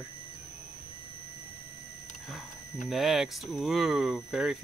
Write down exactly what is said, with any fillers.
Next, ooh, very